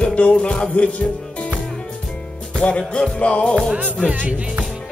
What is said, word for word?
The doorknob hit you, what a good Lord split you.